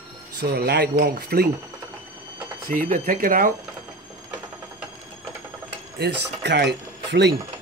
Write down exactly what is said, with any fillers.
so the light won't flee. See, if you take it out, it's kind of fling.